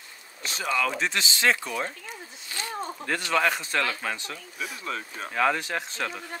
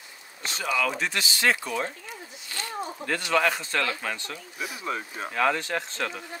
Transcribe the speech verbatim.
Zo, dit is sick hoor. Ja, dit is wel. Dit is wel echt gezellig mensen. Dit is leuk, ja. Ja, dit is echt gezellig.